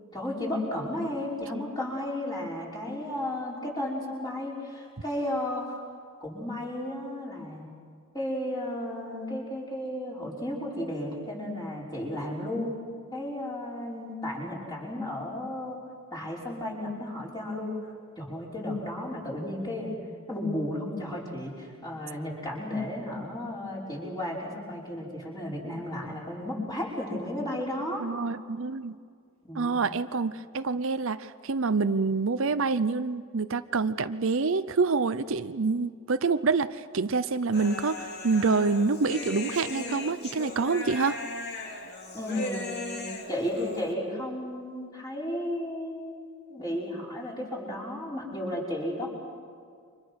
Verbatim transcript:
Trời ơi, chị bất cẩn đó em, chị không có coi là cái ờ, cái tên sân bay, cái ờ, cũng may á là cái ờ, cái cái cái hộ chiếu của chị đẹp, cho nên là chị làm luôn cái ờ, tạm nhập cảnh ở tại sân bay Nhật đó, họ cho luôn. Trời ơi, cái đợt đó mà tự nhiên cái nó buồn buồn nó không cho chị ờ, nhập cảnh để hả chị đi qua cái sân bay kia là chị phải về Việt Nam lại, là coi như mất quá trời tiền vé máy bay đó. Trời ơi. Ừ. Ờ, em còn em còn nghe là khi mà mình mua vé máy bay hình như người ta cần cả vé khứ hồi đó chị, với cái mục đích là kiểm tra xem là mình có rời nước Mỹ kiểu đúng hạn hay không á, thì cái này có không chị ha? Ừm, chị thì chị không thấy bị hỏi về cái phần đó, mặc dù là chị gốc